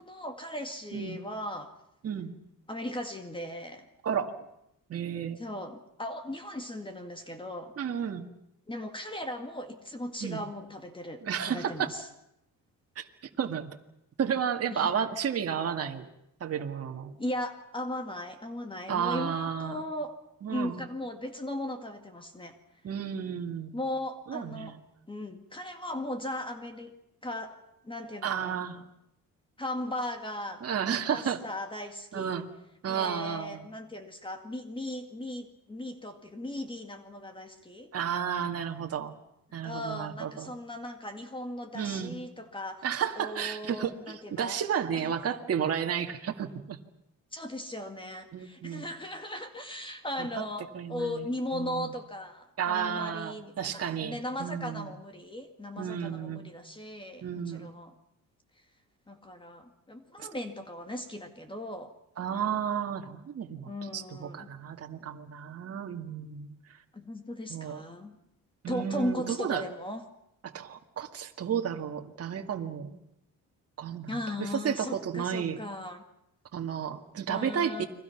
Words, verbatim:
の彼氏うん。はうん。アメリカ人で、あら。ええ。そう、あ、お日本に住んでるんですけど、うんうん。でも彼らもいつも違ううん。もの食べてる、食べてます。そうなんだ。それはやっぱ合わ、趣味が合わない食べるものの。いや、合わない、合わない。もうああ、妹、うん、からうん。もう別のもの食べてますね。うん。もう、そうね。あの、うん、彼はもうザ・アメリカ、なんていうのかな。あハンバーガー、パスあ、タ大好うん。うき。ん。えー、あなんていうんですか、ミ、ミ、ミ、ミートっていうか、ミーディーなものが大好き。あ、ああ、なるほど。なうん、るほど、なるなんかそんほど。ななんか日本の出うん。汁とかを、なんていう出汁のはね、分かってもらえないから。そうですよね。うん。あ分かってくの、れない。お煮うん。物とか、あんまりああ、みたい確かな。ね、に。生う魚も無ん。理生う魚も無理ん。だし、もちろうん。ん。だから、ラーメンとかはね、好きだけど、ああ、ラーメンうもちょっとどうかん。な。ダメかもな。うん。あ、本当ですそか？う。と、豚うん、ど骨とかでうだ。も？あ、豚骨どうだろう。ダメかも。わかんない。食べさああー、せたことそっかそっないか。かな。う食べたいってーん。